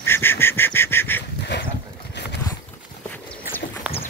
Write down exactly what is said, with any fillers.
(no speech)